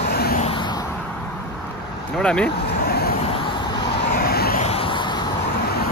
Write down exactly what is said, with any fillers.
ನೋಡಮ್ಮಿ